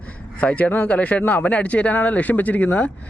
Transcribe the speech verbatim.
സായി ചേട്ടനും കലേഷ് ചേട്ടനും അവനെ അടിച്ചു കയറ്റാനാണ് ലക്ഷ്യം വെച്ചിരിക്കുന്നത്.